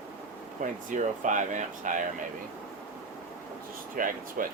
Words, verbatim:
zero point zero five amps higher maybe. Just here I can switch.